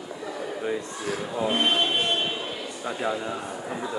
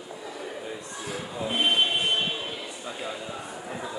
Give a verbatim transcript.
所以是哦，大家呢恨不得